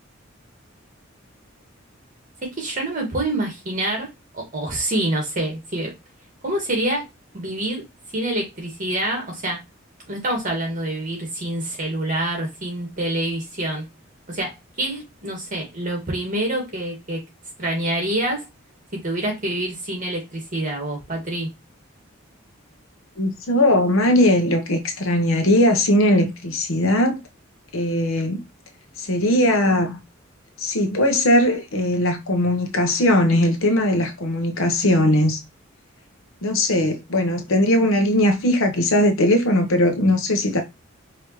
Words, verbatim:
Es que yo no me puedo imaginar, o, o sí, no sé, si, ¿cómo sería vivir sin electricidad? O sea, no estamos hablando de vivir sin celular, sin televisión. O sea, ¿qué es, no sé, lo primero que, que extrañarías si tuvieras que vivir sin electricidad, vos, Patri? Yo, María, lo que extrañaría sin electricidad eh, sería, sí, puede ser eh, las comunicaciones, el tema de las comunicaciones. No sé, bueno, tendría una línea fija quizás de teléfono, pero no sé si ta-